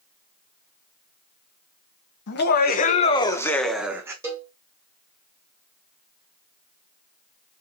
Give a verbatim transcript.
Why, hello there!